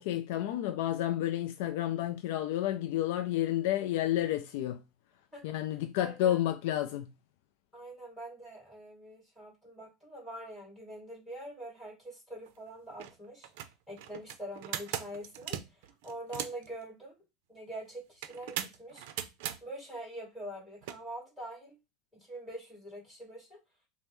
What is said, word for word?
okey tamam da bazen böyle Instagram'dan kiralıyorlar gidiyorlar yerinde yeller esiyor. Yani dikkatli Ben olmak lazım. aynen ben de e, bir şey yaptım baktım da var yani güvenilir bir yer. Böyle herkes story falan da atmış. Eklemişler onlar hikayesini. Oradan da gördüm. Ya gerçek kişiler gitmiş. Böyle şey yapıyorlar bir de. Kahvaltı dahil iki bin beş yüz lira kişi başı.